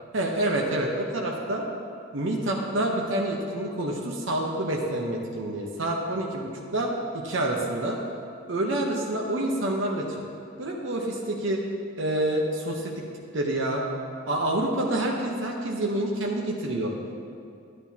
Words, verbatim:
He, evet evet, o tarafta Meetup'ta bir tane etkinlik oluştur. Sağlıklı beslenme etkinliği. Saat on iki buçukla iki arasında. Öğle arasına o insanlarla çık. Bırak o ofisteki e, sosyetik tipleri ya. A- Avrupa'da herkes herkes yemeğini kendi getiriyor.